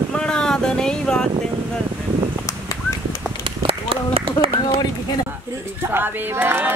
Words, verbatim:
மனாதனை வாழ்த்துங்கள். ஓடிட்டீங்க.